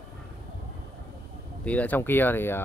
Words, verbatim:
Tí nữa trong kia thì